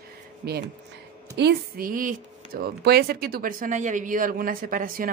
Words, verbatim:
Bien, insisto, puede ser que tu persona haya vivido alguna separación